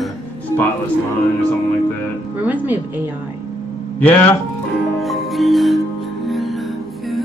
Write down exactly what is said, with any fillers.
Spotless Mind or something like that. Reminds me of A I. Yeah.